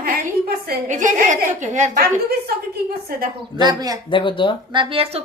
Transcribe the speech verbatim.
হ্যাঁ কি করছে এই যে বান্ধবীর চোখে কি করছে দেখো দেখো তো নাবিয়ার